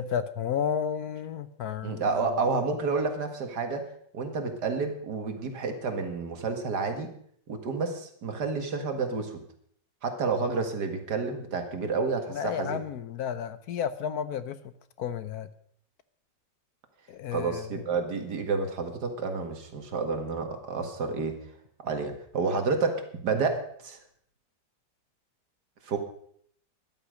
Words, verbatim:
at home انت او her أو mom. ممكن اقول لك نفس الحاجه وانت بتقلب وبتجيب حته من مسلسل عادي وتقوم بس مخلي الشاشه ابيض واسود، حتى لو هجرس اللي بيتكلم بتاع الكبير قوي لا هتحسها يا حزين. عم، لا لا، في افلام ابيض واسود كانت كوميدي عادي. خلاص آه، يبقى دي دي اجابه حضرتك، انا مش مش هقدر ان انا اثر ايه عليها. هو حضرتك بدأت في